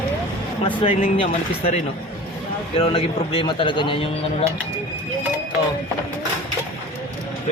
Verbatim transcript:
Class lining niya manipis na rin, no? Pero naging problema talaga niya yung ano lang. Oh.